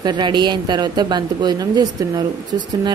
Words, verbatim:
ఇక్కడ రెడీ అయిన తర్వాత బంతి భోజనం చేస్తున్నారు చూస్తున్నారు.